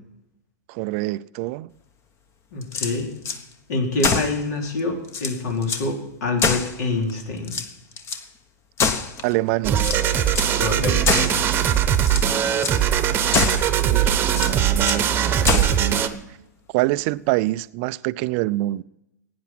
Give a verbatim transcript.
Correcto. Ok. ¿En qué país nació el famoso Albert Einstein? Alemania. ¿Cuál es el país más pequeño del mundo?